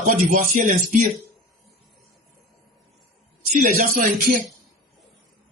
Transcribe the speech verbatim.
Côte d'Ivoire, si elle inspire, si les gens sont inquiets,